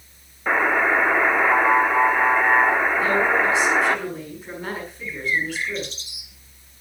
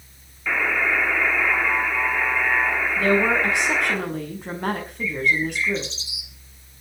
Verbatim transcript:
There were exceptionally dramatic figures in this group.